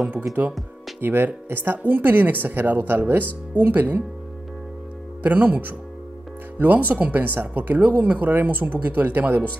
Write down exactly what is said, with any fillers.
un poquito y ver, está un pelín exagerado tal vez, un pelín, pero no mucho. Lo vamos a compensar porque luego mejoraremos un poquito el tema de los